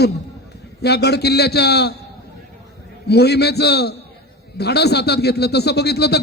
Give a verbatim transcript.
या गड किल्ल्याच्या मोहिमेचं धाडस हातात घेतलं. तसं बघितलं तर